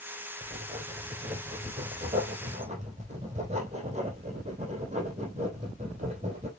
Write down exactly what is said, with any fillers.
(no speech)